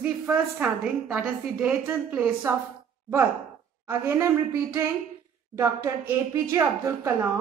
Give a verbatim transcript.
the first standing, that is the date and place of birth. Again I am repeating, Doctor A P J Abdul Kalam